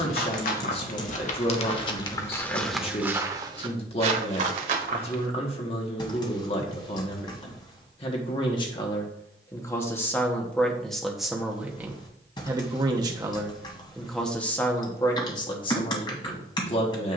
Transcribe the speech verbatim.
sunshine this morning that drove up from the empty trees seemed to blight the air and threw an unfamiliar lurid light upon everything. It had a greenish color and caused a silent brightness like summer lightning. It had a greenish color and caused a silent brightness like summer lightning. Blood red.